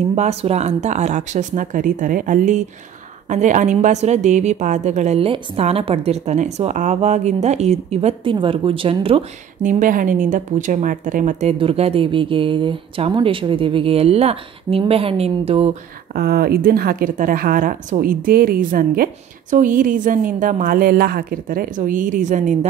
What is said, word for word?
ನಿಂಬಾಸುರ ಅಂತ ಆ ರಾಕ್ಷಸನ ಕರೀತಾರೆ. ಅಲ್ಲಿ ಅಂದರೆ ಆ ನಿಂಬಾಸುರ ದೇವಿ ಪಾದಗಳಲ್ಲೇ ಸ್ಥಾನ ಪಡೆದಿರ್ತಾನೆ. ಸೊ ಆವಾಗಿಂದ ಇವತ್ತಿನವರೆಗೂ ಜನರು ನಿಂಬೆಹಣ್ಣಿನಿಂದ ಪೂಜೆ ಮಾಡ್ತಾರೆ. ಮತ್ತು ದುರ್ಗಾದೇವಿಗೆ, ಚಾಮುಂಡೇಶ್ವರಿ ದೇವಿಗೆ ಎಲ್ಲ ನಿಂಬೆಹಣ್ಣಿಂದು ಇದನ್ನು ಹಾಕಿರ್ತಾರೆ ಹಾರ. ಸೊ ಇದೇ ರೀಸನ್ಗೆ, ಸೊ ಈ ರೀಸನ್ನಿಂದ ಮಾಲೆ ಎಲ್ಲ ಹಾಕಿರ್ತಾರೆ. ಸೊ ಈ ರೀಸನ್ನಿಂದ